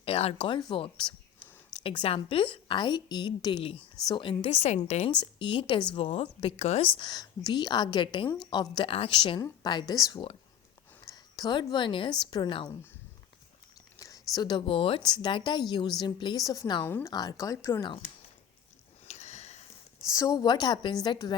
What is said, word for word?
are called verbs. Example, I eat daily. So in this sentence, eat is verb because we are getting of the action by this word. Third one is pronoun. So the words that are used in place of noun are called pronoun. So what happens that when